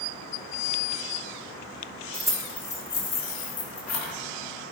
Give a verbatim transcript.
(no speech)